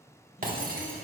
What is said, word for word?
(no speech)